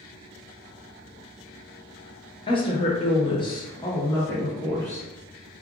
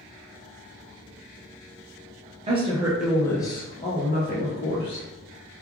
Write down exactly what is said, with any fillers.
As to her illness, all or nothing, of course,